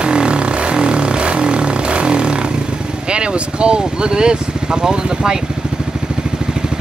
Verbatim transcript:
And it was cold. Look at this. I'm holding the pipe.